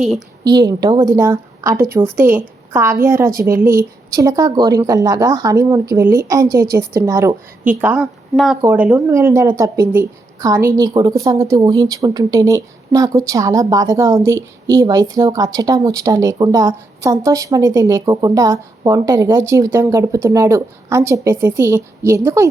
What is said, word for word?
ఏంటో వదినా, అటు చూస్తే కావ్యరాజు వెళ్ళి చిలక గోరింకల్లాగా హనీమూన్కి వెళ్ళి ఎంజాయ్ చేస్తున్నారు. ఇక నా కోడలు నెల నెల తప్పింది. కానీ నీ కొడుకు సంగతి ఊహించుకుంటుంటేనే నాకు చాలా బాధగా ఉంది. ఈ వయసులో ఒక అచ్చటా ముచ్చటా లేకుండా, సంతోషం అనేది లేకోకుండా ఒంటరిగా జీవితం గడుపుతున్నాడు అని చెప్పేసేసి ఎందుకో